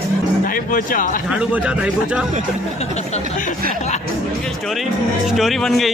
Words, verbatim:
धाई पोछा, झाड़ू पोछा, धाई पोछा। स्टोरी स्टोरी बन गई।